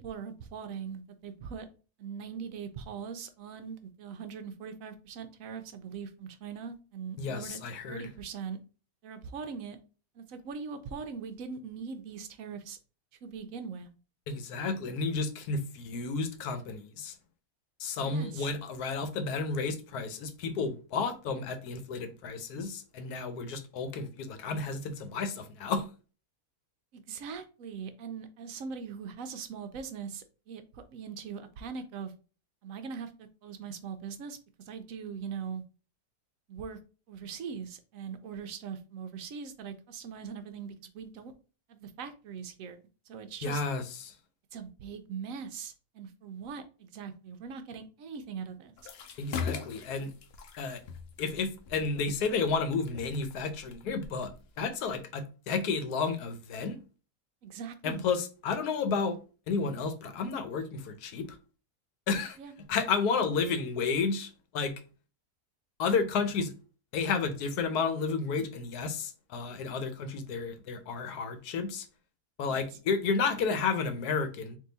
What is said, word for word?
people are applauding that they put a ninety-day pause on the one hundred forty-five percent tariffs, I believe, from China, and yes, lowered it to I heard. thirty percent. They're applauding it, and it's like, what are you applauding? We didn't need these tariffs to begin with. Exactly, and you just confused companies. Some yes. went right off the bat and raised prices. People bought them at the inflated prices, and now we're just all confused. Like, I'm hesitant to buy stuff now. Exactly, and as somebody who has a small business, it put me into a panic of, am I going to have to close my small business? Because I do, you know, work overseas and order stuff from overseas that I customize and everything because we don't have the factories here. So it's just, yes. it's a big mess. And for what exactly? We're not getting anything out of this. Exactly. And uh, if if and they say they want to move manufacturing here, but that's a, like a decade-long event. Exactly. And plus, I don't know about anyone else, but I'm not working for cheap. Yeah. I, I want a living wage. Like, other countries, they have a different amount of living wage, and yes, uh, in other countries there there are hardships. But like, you're you're not gonna have an American